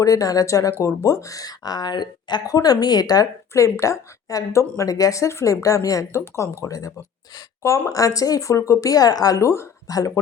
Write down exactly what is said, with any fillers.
করে নাড়াচাড়া করব। আর এখন আমি এটার ফ্লেমটা একদম মানে গ্যাসের ফ্লেমটা আমি একদম কম করে দেব। কম আঁচে এই ফুলকপি আর আলু ভালো করে